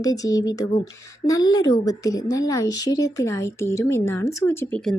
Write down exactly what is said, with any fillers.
എൻ്റെ ജീവിതവും നല്ല രൂപത്തിൽ നല്ല ഐശ്വര്യത്തിലായി തീരുമെന്നാണ് സൂചിപ്പിക്കുന്നത്.